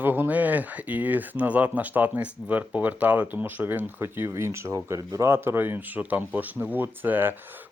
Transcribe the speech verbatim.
Двигуни і назад на штатний повертали, тому що він хотів іншого карбюратора, іншого там поршневу. Це